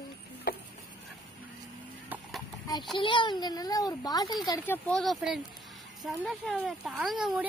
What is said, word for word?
Actually அவங்க நல்லா ஒரு பாட்டில் கிடைச்சா போதும் ஃப்ரெண்ட்ஸ், சந்தோஷம் தாங்க முடியாது.